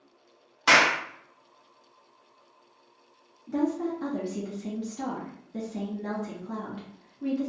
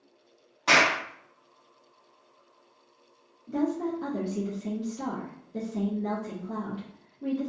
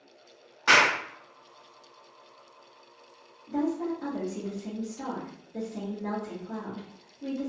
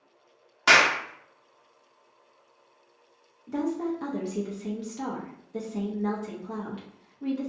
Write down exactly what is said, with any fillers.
Does that other see the same star, the same melting cloud, read the